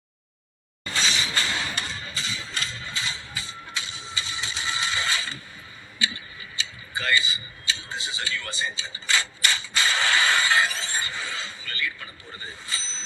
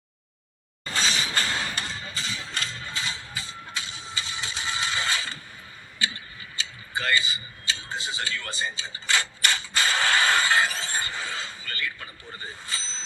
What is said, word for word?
Guys, this is a new assignment.